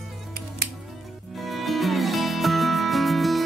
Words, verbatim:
(no speech)